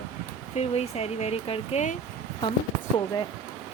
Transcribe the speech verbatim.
फिर वही सैरी वैरी करके हम सो गए।